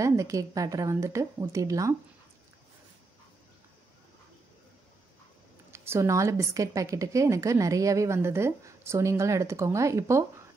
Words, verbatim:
இந்த கேக் பேட்டரை வந்துட்டு ஊற்றிடலாம். ஸோ நாலு பிஸ்கெட் பேக்கெட்டுக்கு எனக்கு நிறையவே வந்தது. ஸோ நீங்களும் எடுத்துக்கோங்க. இப்போது